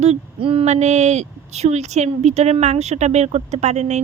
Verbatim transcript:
মানে ছুলছেন, ভিতরে মাংসটা বের করতে পারে নাই।